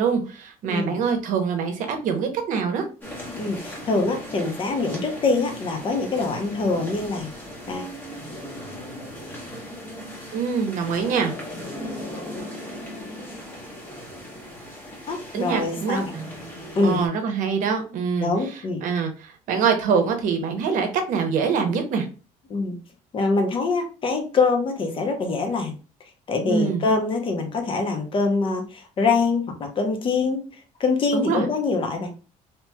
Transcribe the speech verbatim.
luôn. Mà ừ. bạn ơi, thường là bạn sẽ áp dụng cái cách nào đó? Ừ. Thường á, thì mình sẽ áp dụng trước tiên á, là với những cái đồ ăn thừa như là à. ừ, đồng ý nha. Tính nha, sao? Ừ. Ờ, rất là hay đó. Ừ. Đúng. Ừ. À, bạn ơi, thường á, thì bạn thấy là cái cách nào dễ làm nhất nè? Ừ. À, mình thấy á, cái cơm á, thì sẽ rất là dễ làm. Tại vì ừ. cơm á, thì mình có thể làm cơm uh, rang hoặc là cơm chiên. Cơm chiên Đúng thì rồi. cũng có nhiều loại bạn.